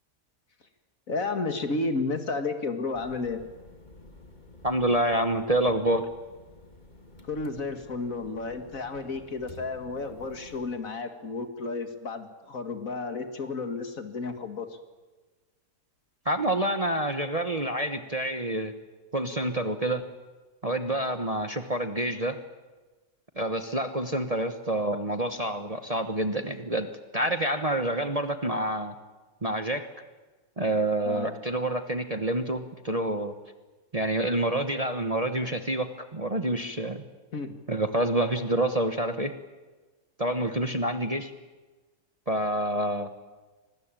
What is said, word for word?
إيه يا عم شيرين، مسا عليك يا برو، عامل ايه؟ الحمد لله يا عم، انت ايه الاخبار؟ كله زي الفل والله. انت عامل ايه كده؟ فاهم؟ وايه اخبار الشغل معاك والورك لايف بعد التخرج؟ بقى لقيت شغل ولا لسه الدنيا مخبطه؟ يا عم والله انا شغال العادي بتاعي، كول سنتر وكده. اوقات بقى ما اشوف حوار الجيش ده. آه، بس لا، كول سنتر يا اسطى الموضوع صعب، لا صعب جدا يعني بجد. انت عارف يا عم انا شغال برضك مع مع جاك. آه اه. رحت له برضك تاني، كلمته قلت له يعني المره دي، لا المره دي مش هسيبك، المره دي مش آه، خلاص بقى مفيش دراسه ومش عارف ايه. طبعا ما قلتلوش ان عندي جيش. ف